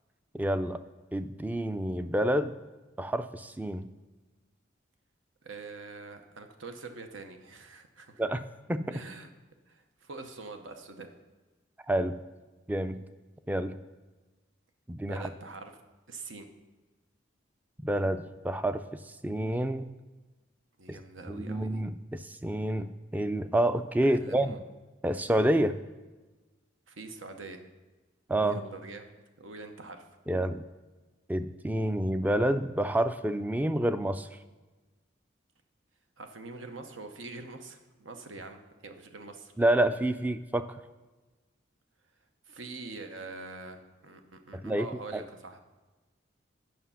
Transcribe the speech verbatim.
يلا اديني بلد بحرف السين. آه انا كنت اقول صربيا تاني. لا. فوق الصومال بقى السودان. حلو. جامد. يلا اديني بلد حرف. بحرف السين. بلد بحرف السين. دي جامدة أوي أوي دي. السين السين ال... اه اوكي سهلة تمام. موت. السعودية. في السعودية. اه. يلا ده جامد، قول انت حرف. يلا اديني بلد بحرف الميم غير مصر. حرف ميم غير مصر؟ هو في غير مصر؟ مصر يا عم، هي مفيش غير مصر. لا لا، في في فكر. في اه م- م- م- هتلاقي اه في هقول لك حاجة. صح.